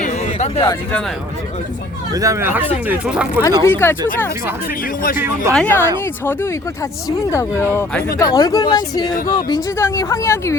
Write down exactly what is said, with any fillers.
딴 데 아니잖아요. 왜냐면 학생들이 초상권 아니 그러니까 초상 지금 학생 이용하시는 거 아니 아니 저도 이걸 다 지운다고요. 아니, 그러니까 얼굴만 지우고 민주당이 항의하기 위해